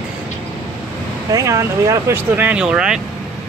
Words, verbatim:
Hang on, we gotta push the manual, right?